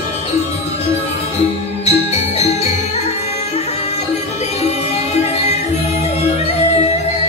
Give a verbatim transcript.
(no speech)